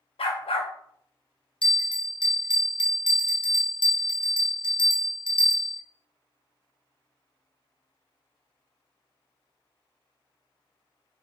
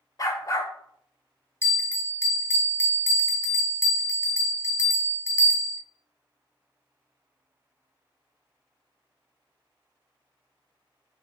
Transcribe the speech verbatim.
(no speech)